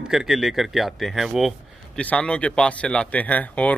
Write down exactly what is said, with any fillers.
करके लेकर के आते हैं, वो किसानों के पास से लाते हैं और